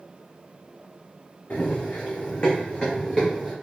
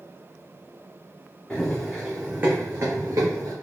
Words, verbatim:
(no speech)